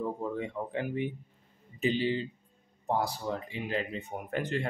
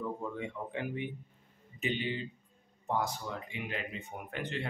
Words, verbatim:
So, for the how can we delete password in Redmi phone? Friends, we have